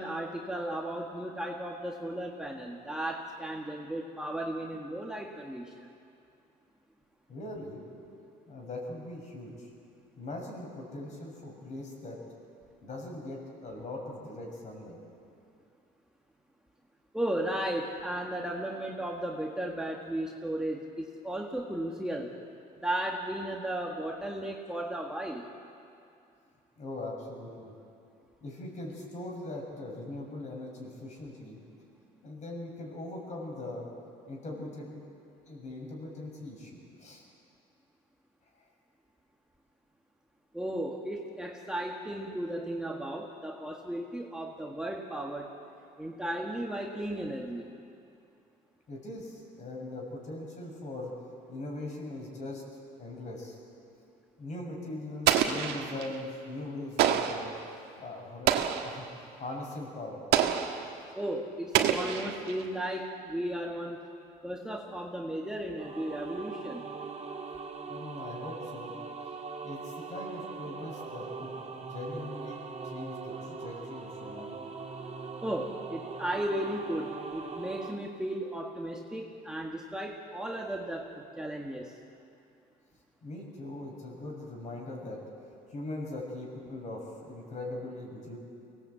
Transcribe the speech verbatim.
Article about new type of the solar panel that can generate power even in low light condition. Really? Uh, that would be huge. Imagine the potential for place that doesn't get a lot of direct sunlight. Oh, right. And the development of the better battery storage is also crucial. That being the bottleneck for the while. Oh, absolutely. If we can store that uh, renewable energy efficiently, and then we can overcome the intermittent, the intermittency issue. Oh, it's exciting to the thing about the possibility of the world powered entirely by clean energy. It is, and the potential for innovation is just endless. New materials, new designs, new ways of uh, harnessing power. Oh, it's almost feels like we are on cusp of the major energy revolution. Mm, I hope so. It's the kind of progress that could genuinely change the trajectory of humanity. Oh, it I really could. It makes me feel optimistic and despite all other the challenges. Me too, it's a good reminder that humans are capable of incredible ingenuity